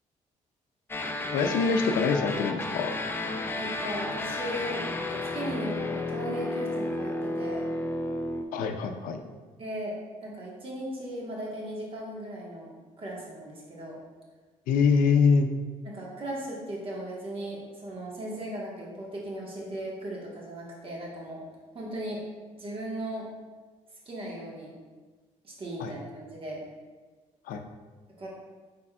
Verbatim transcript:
お休みの日とか何されてるんですか？なんか私、月によんかい陶芸教室に通ってて、はいはいはい。で、なんかいちにち、まあ、大体にじかんぐらいのクラスなんですけど、ええ、なんかクラスって言っても別にその先生がなんか一方的に教えてくるとかじゃなくて、なんかもう本当に自分の好きなようにしていいみはいたいな感じで、はい。